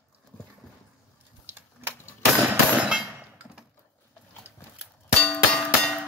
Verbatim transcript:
(no speech)